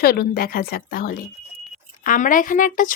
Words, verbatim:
চলুন দেখা যাক তাহলে। আমরা এখানে একটা